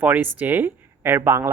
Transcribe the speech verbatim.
ফরেস্টে এর বাংলা